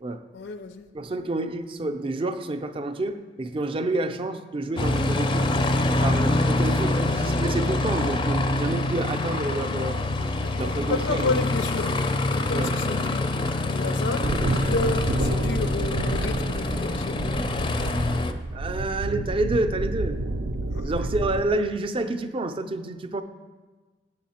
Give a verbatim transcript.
Ouais. Ouais, vas-y. Personnes qui ont sont des joueurs qui sont hyper talentueux et qui n'ont jamais eu la chance de jouer dans une grande équipe. Alors, c'est c'est pourtant, donc ils n'ont jamais pu atteindre leur, leur, leur potentiel. Pas les blessures. Parce que c'est le hasard, c'est dû au rythme. T'as les deux, t'as les deux. Genre, c'est, là, je sais à qui tu penses. Toi, tu, tu, tu penses